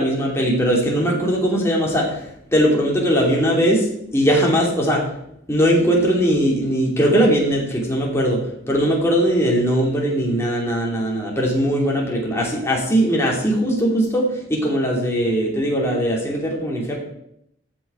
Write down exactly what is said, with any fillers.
la misma peli, pero es que no me acuerdo cómo se llama, o sea, te lo prometo que la vi una vez y ya jamás, o sea, no encuentro ni, ni, creo que la vi en Netflix, no me acuerdo, pero no me acuerdo ni del nombre, ni nada, nada, nada, nada, pero es muy buena película, así, así, mira, así justo, justo, y como las de, te digo, la de Así en Tierra como en Infierno,